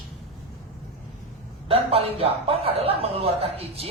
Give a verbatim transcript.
Dan paling gampang adalah mengeluarkan izin